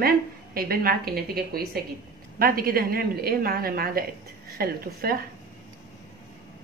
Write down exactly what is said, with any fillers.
كمان هيبان معاك النتيجه كويسه جدا. بعد كده هنعمل ايه؟ معانا معلقه خل تفاح